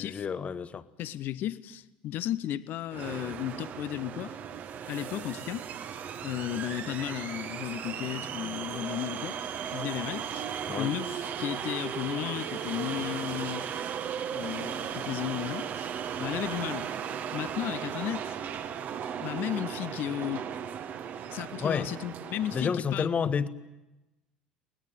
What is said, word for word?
Ouais, bien sûr. Très subjectif. Une personne qui n'est pas euh, une top modèle ou quoi, à l'époque en tout cas, euh, bah, elle n'avait pas de mal à faire des conquêtes, ou des vérels. Ouais. Une meuf qui était un peu moins, qui était moins euh, bah, elle avait du mal. Maintenant avec internet, bah, même une fille qui est au... ça contrôle, ouais. C'est tout. Même une les fille gens qui sont pas... tellement endettés.